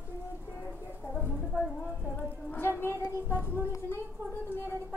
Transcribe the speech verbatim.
जब मेरा रिकॉर्ड मुझे नहीं फोटो तो मेरा